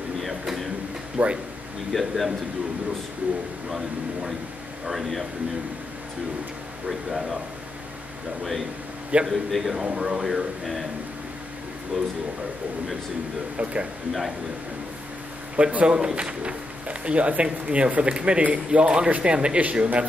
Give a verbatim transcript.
in the afternoon. Right. We get them to do a middle school run in the morning or in the afternoon to break that up. That way, yep. they, they get home earlier and it flows a little better. We're mixing the okay. immaculate and but so, you know, I think, you know, for the committee, you all understand the issue, and that's